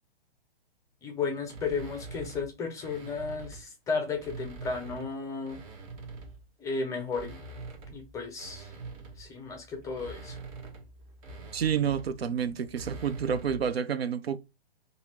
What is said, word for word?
Y bueno, esperemos que esas personas tarde que temprano eh, mejoren. Y pues, sí, más que todo eso. Sí, no, totalmente, que esa cultura pues vaya cambiando un poco